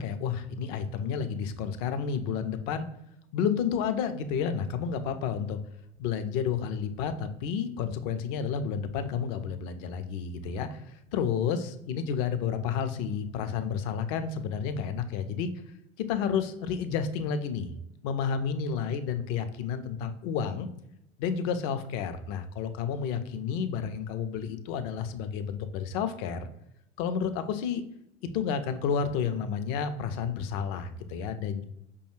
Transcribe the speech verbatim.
kayak, wah ini itemnya lagi diskon sekarang nih, bulan depan belum tentu ada gitu ya. Nah kamu nggak apa-apa untuk belanja dua kali lipat, tapi konsekuensinya adalah bulan depan kamu nggak boleh belanja lagi gitu ya. Terus ini juga ada beberapa hal sih, perasaan bersalah kan sebenarnya nggak enak ya. Jadi kita harus readjusting lagi nih, memahami nilai dan keyakinan tentang uang dan juga self care. Nah, kalau kamu meyakini barang yang kamu beli itu adalah sebagai bentuk dari self care, kalau menurut aku sih itu nggak akan keluar tuh yang namanya perasaan bersalah gitu ya. Dan